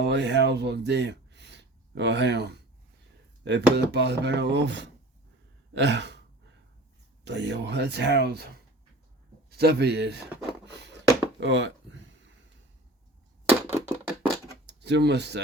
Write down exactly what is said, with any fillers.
lighthouse on day. Oh, hang on. They put the box back on the roof. Uh, but yo, that's how stuffy it is. Alright. Still must say.